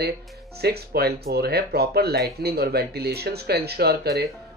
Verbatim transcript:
Six point four है proper lightning और ventilation को इंश्योर करें।